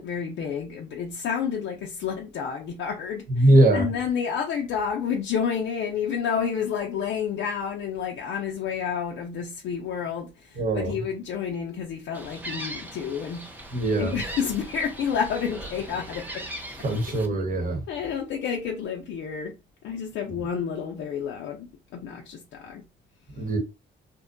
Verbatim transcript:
very big, but it sounded like a sled dog yard. Yeah. And then the other dog would join in, even though he was like laying down and like on his way out of this sweet world. Oh. But he would join in because he felt like he needed to. And yeah. It was very loud and chaotic. I'm sure, yeah. I don't think I could live here. I just have one little very loud, obnoxious dog. Yeah.